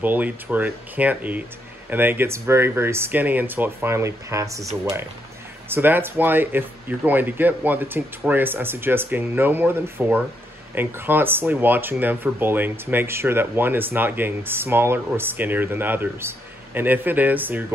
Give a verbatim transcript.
bullied to where it can't eat, and then it gets very, very skinny until it finally passes away. So that's why if you're going to get one of the Tinctorius, I suggest getting no more than four and constantly watching them for bullying to make sure that one is not getting smaller or skinnier than the others. And if it is, then you're going